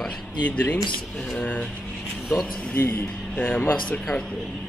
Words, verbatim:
e dreams dot d e Mastercard